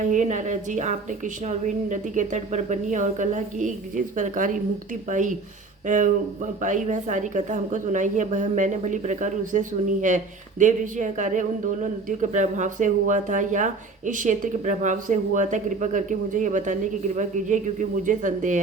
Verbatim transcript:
हे नारद जी, आपने कृष्णा और वेणी नदी के तट पर बनी और कला की जिस प्रकार मुक्ति पाई पाई वह सारी कथा हमको सुनाई है। वह मैंने भली प्रकार उसे सुनी है। देव ऋषि, यह कार्य उन दोनों नदियों के प्रभाव से हुआ था या इस क्षेत्र के प्रभाव से हुआ था? कृपा करके मुझे ये बताने की कृपा कीजिए, क्योंकि मुझे संदेह है।